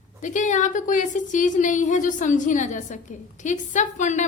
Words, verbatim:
देखिए यहाँ पे कोई ऐसी चीज नहीं है जो समझी ना जा सके, ठीक। सब फंडा